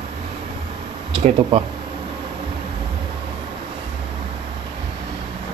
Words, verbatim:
Tsaka ito pa.